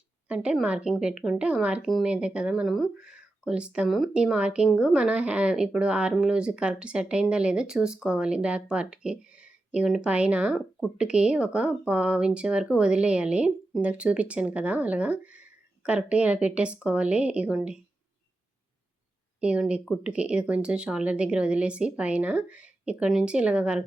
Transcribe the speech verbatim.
అంటే మార్కింగ్ పెట్టుకుంటే ఆ మార్కింగ్ మీదే కదా మనము కొలుస్తాము. ఈ మార్కింగు మన హ్యా ఇప్పుడు ఆర్మ్ లూజ్ కరెక్ట్ సెట్ అయిందా లేదా చూసుకోవాలి. బ్యాక్ పార్ట్‌కి ఇగోండి పైన కుట్టుకి ఒక పావు ఇంచు వరకు వదిలేయాలి. ఇందాక చూపించాను కదా అలాగా కరెక్ట్‌గా ఇలా పెట్టేసుకోవాలి. ఇగోండి ఇగోండి కుట్టుకి ఇది కొంచెం షోల్డర్ దగ్గర వదిలేసి పైన ఇక్కడ నుంచి ఇలాగ కరెక్ట్